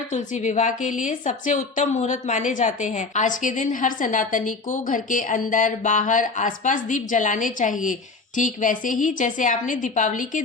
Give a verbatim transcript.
तुलसी विवाह के लिए सबसे उत्तम मुहूर्त माने जाते हैं। आज के दिन हर सनातनी को घर के अंदर, बाहर, आसपास दीप जलाने चाहिए। ठीक वैसे ही जैसे आपने दीपावली के